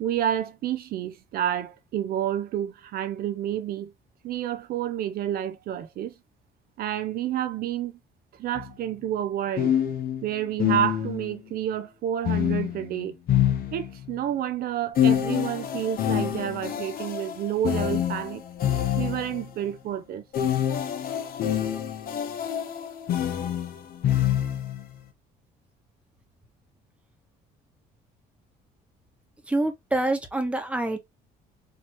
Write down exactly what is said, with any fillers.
We are a species that evolved to handle maybe three or four major life choices, and we have been thrust into a world where we have to make three or four hundred a day. It's no wonder everyone feels like they are vibrating with low level panic. We weren't built for this. You touched on the